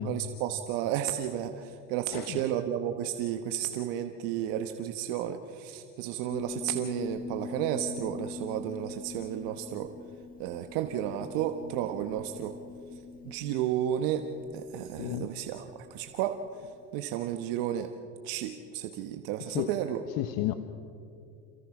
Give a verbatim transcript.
La risposta è sì, beh, grazie al cielo abbiamo questi, questi strumenti a disposizione. Adesso sono nella sezione pallacanestro, adesso vado nella sezione del nostro eh, campionato, trovo il nostro girone, eh, dove siamo? Eccoci qua, noi siamo nel girone C, se ti interessa Sì, saperlo. sì, sì, no.